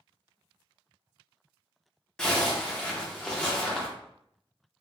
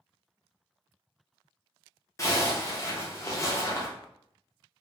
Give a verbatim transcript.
(no speech)